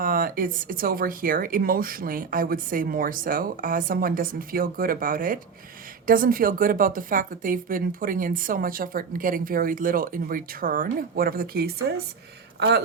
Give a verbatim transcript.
Uh, it's it's over here emotionally, I would say more so. Uh, someone doesn't feel good about it, doesn't feel good about the fact that they've been putting in so much effort and getting very little in return, whatever the case is. Uh,